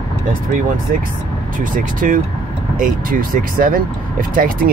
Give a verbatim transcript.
That's three one six, two six two, eight two six seven. If texting